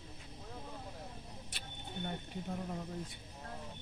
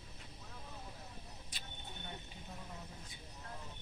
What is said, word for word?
লাইটটি ভালো লাগা যাচ্ছে।